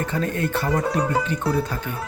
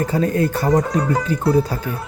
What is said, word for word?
এখানে এই খাবারটি বিক্রি করে থাকে।